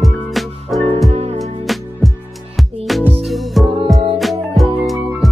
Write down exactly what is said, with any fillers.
(no speech)